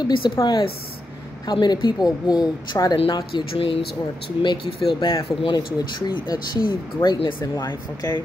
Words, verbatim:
You'll be surprised how many people will try to knock your dreams or to make you feel bad for wanting to achieve, achieve greatness in life, okay?